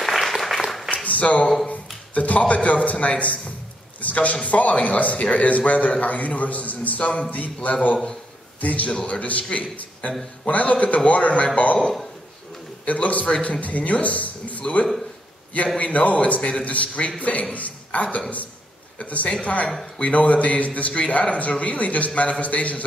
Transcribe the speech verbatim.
So, the topic of tonight's discussion following us here is whether our universe is in some deep level digital or discrete. And when I look at the water in my bottle, it looks very continuous and fluid, yet we know it's made of discrete things, atoms. At the same time, we know that these discrete atoms are really just manifestations